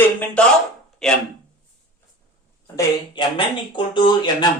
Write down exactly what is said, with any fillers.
element of n. అంటే mn equal to nm.